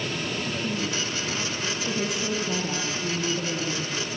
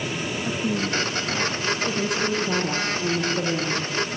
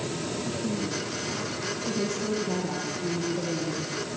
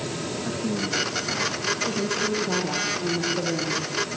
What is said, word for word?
Uhum. Esse lugar onde você lembra.